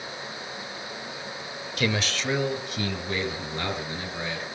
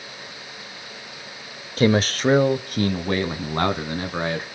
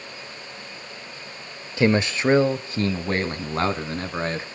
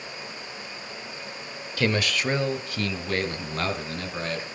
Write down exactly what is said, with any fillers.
came a shrill, keen wailing, louder than ever I had